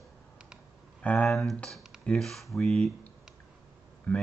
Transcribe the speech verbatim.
And if we